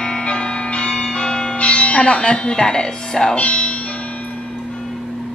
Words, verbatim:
I don't know who that is, so